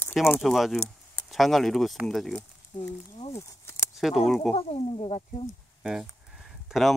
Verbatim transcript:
개망초가 아주 장을 이루고 있습니다 지금. 음, 새도 울고. 있는 게 같아요. 네. 드라마